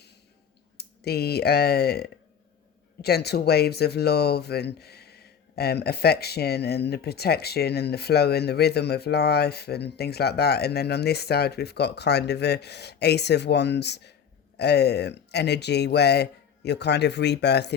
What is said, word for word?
the uh, gentle waves of love and um, affection and the protection and the flow and the rhythm of life and things like that. And then on this side, we've got kind of a Ace of Wands uh, energy where you're kind of rebirthing